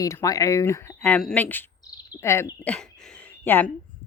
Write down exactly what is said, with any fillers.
my own. Um, make, um, yeah,